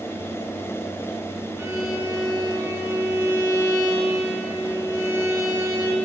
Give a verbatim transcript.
(no speech)